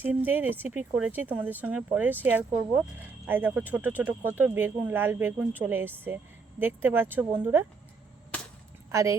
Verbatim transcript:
সিম দিয়ে রেসিপি করেছি, তোমাদের সঙ্গে পরে শেয়ার করব। আর দেখো ছোট ছোট কত বেগুন, লাল বেগুন চলে এসছে, দেখতে পাচ্ছ বন্ধুরা। আর এই